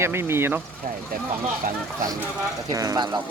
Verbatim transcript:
แค่ไม่มีเนาะใช่แต่ฝั่งฝั่งฝั่งประเทศเพื่อนบ้านเรา